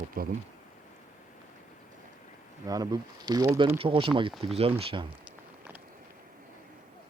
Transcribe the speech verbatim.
topladım. Yani bu, bu yol benim çok hoşuma gitti. Güzelmiş yani.